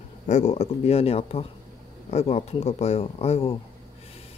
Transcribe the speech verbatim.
아이고 아이고 미안해 아파. 아이고 아픈가 봐요. 아이고